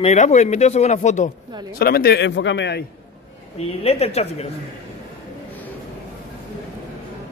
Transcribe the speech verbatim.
Me grabo porque me tengo que sacar una foto. Dale. Solamente enfócame ahí. Y léete el chat si querés.